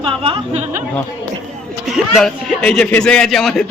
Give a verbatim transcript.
বাবা এই যে ফেসে গেছে আমাদের